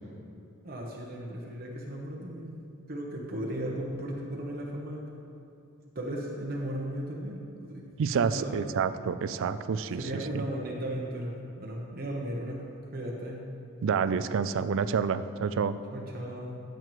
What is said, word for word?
Ah, sí, yo también preferiría que se enamoren de mí. Creo que podría comportarme de la forma, tal vez enamorarme yo también. Sí. Quizás, Sería, exacto, exacto, sí, sí, sería una sí. bonita aventura. Bueno, voy a dormirme. Cuídate. Dale, descansa. Buena charla. Chao, chao. Chao, chao.